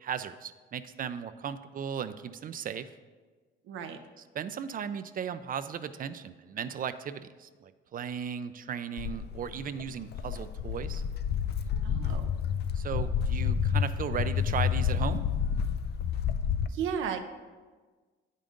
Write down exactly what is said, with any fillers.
hazards, makes them more comfortable and keeps them safe. Right. Spend some time each day on positive attention and mental activities like playing, training, or even using puzzle toys. Oh. So, do you kind of feel ready to try these at home? Yeah,